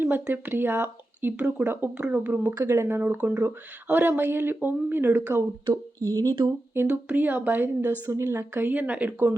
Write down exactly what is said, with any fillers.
ಮತ್ತು ಪ್ರಿಯಾ ಇಬ್ಬರು ಕೂಡ ಒಬ್ರನ್ನೊಬ್ಬರು ಮುಖಗಳನ್ನು ನೋಡಿಕೊಂಡ್ರು. ಅವರ ಮೈಯಲ್ಲಿ ಒಮ್ಮೆ ನಡುಕ ಹುಟ್ಟಿತು. ಏನಿದು ಎಂದು ಪ್ರಿಯಾ ಭಯದಿಂದ ಸುನಿಲ್ನ ಕೈಯನ್ನು ಹಿಡ್ಕೊಂಡು